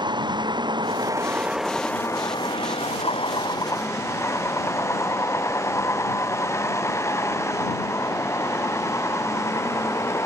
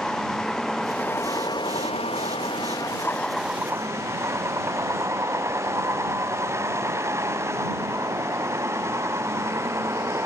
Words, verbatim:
(no speech)